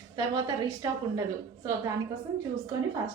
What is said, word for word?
తర్వాత రీస్టాక్ ఉండదు. సో దానికోసం చూసుకొని ఫస్ట్